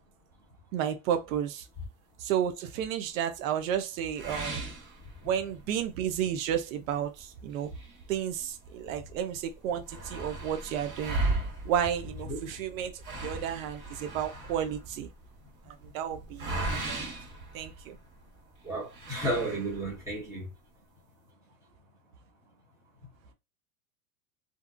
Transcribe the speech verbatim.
my purpose. So to finish that, I'll just say, um when being busy is just about, you know, things like, let me say, quantity of what you are doing, why, you know, fulfillment on the other hand is about quality. And that will be it. Thank you. Wow, that was a good one. Thank you.